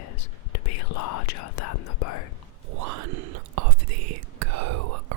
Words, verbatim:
to be larger than the boat. One of the Go